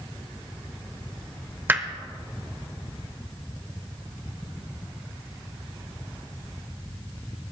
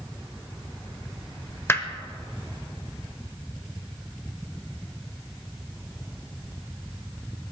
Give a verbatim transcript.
(no speech)